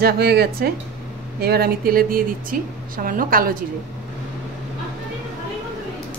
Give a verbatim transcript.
ভাজা হয়ে গেছে, এবার আমি তেলে দিয়ে দিচ্ছি সামান্য কালো জিরে।